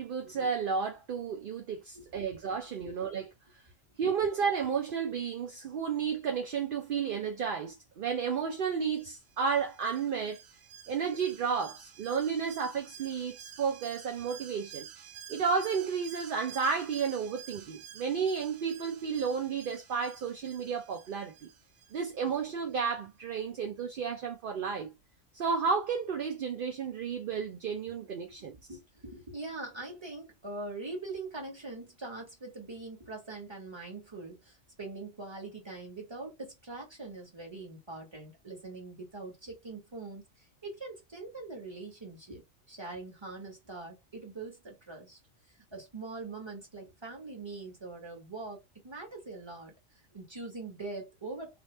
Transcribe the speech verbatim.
contributes a lot to youth ex- exhaustion, you know, like humans are emotional beings who need connection to feel energized. When emotional needs are unmet, energy drops, loneliness affects sleeps, focus, and motivation. It also increases anxiety and overthinking. Many young people feel lonely despite social media popularity. This emotional gap drains enthusiasm for life. So, how can today's generation rebuild genuine connections? Yeah, I think uh, rebuilding connection starts with being present and mindful. Spending quality time without distraction is very important. Listening without checking phones, it can strengthen the relationship. Sharing honest thought, it builds the trust. A small moments like family meals or a walk, it matters a lot. Choosing depth over